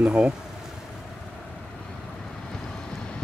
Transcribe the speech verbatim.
in the hole.